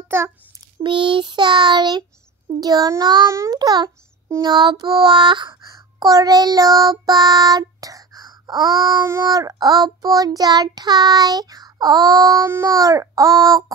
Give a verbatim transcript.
বিচাৰি জনম ধন নপোৱা কৰিল পাঠ অমৰ অপজাঠাই অমৰ অ